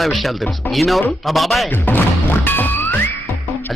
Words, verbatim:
విషయాలు తెలుసు. ఈయనెవరు? మా బాబాయ్.